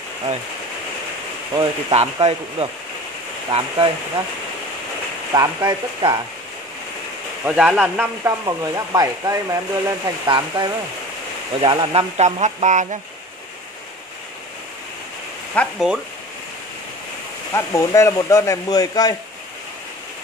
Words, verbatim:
Đây. Thôi thì tám cây cũng được, tám cây nhá, tám cây tất cả. Có giá là năm trăm mọi người nhá, bảy cây mà em đưa lên thành tám cây nữa. Có giá là năm trăm H ba nhá. H bốn. H bốn đây là một đơn này mười cây.